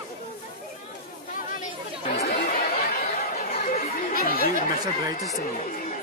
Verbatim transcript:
Message dry చేస్తున్నాను.